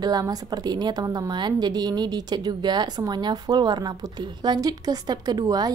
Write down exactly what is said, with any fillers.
Udah lama seperti ini ya teman-teman. Jadi ini dicat juga semuanya full warna putih. Lanjut ke step kedua,